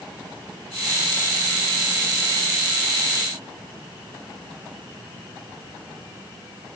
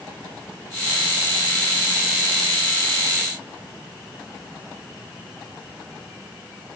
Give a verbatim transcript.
(no speech)